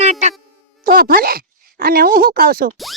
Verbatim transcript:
નાટક તો ભલે. અને હું શું કહું છું,